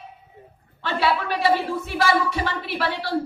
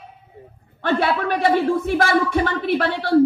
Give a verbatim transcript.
और जयपुर में जब ये दूसरी बार मुख्यमंत्री बने तो